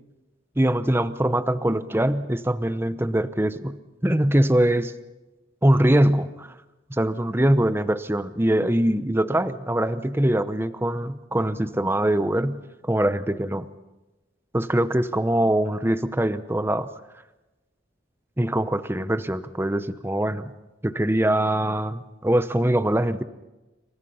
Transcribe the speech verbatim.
digamos, de una forma tan coloquial, es también entender que eso, que eso es un riesgo. O sea, eso es un riesgo de la inversión y, y, y lo trae. Habrá gente que le irá muy bien con, con el sistema de Uber, como habrá gente que no. Pues creo que es como un riesgo que hay en todos lados. Y con cualquier inversión tú puedes decir como, bueno, yo quería, o es como digamos la gente